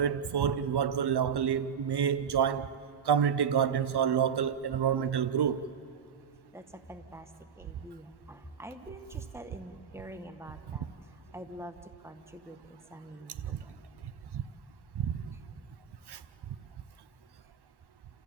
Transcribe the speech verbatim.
For involved locally may join community gardens or local environmental group. That's a fantastic idea. I'd be interested in hearing about that. I'd love to contribute in some meaningful way.